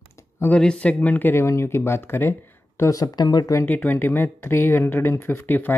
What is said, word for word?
अगर इस सेगमेंट के रेवेन्यू की बात करें तो सितंबर ट्वेंटी ट्वेंटी में तीन सौ पचपन